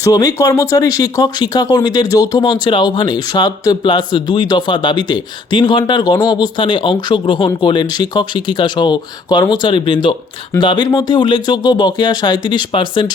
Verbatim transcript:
শ্রমিক কর্মচারী শিক্ষক শিক্ষাকর্মীদের যৌথ মঞ্চের আহ্বানে সাত প্লাস দুই দফা দাবিতে তিন ঘন্টার গণ অবস্থানে অংশগ্রহণ করলেন শিক্ষক শিক্ষিকা সহ কর্মচারীবৃন্দ। দাবির মধ্যে উল্লেখযোগ্য বকেয়া সাঁত্রিশ পার্সেন্ট